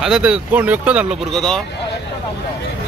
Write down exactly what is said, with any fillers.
आता कोण एकटो जाल्लो भुरगो तो?